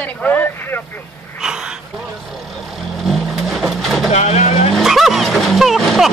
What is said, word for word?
anymore.